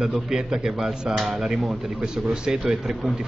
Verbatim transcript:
La doppietta che è valsa la rimonta di questo Grosseto e tre punti